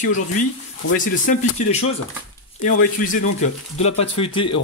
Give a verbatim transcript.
Aujourd'hui, on va essayer de simplifier les choses et on va utiliser donc de la pâte feuilletée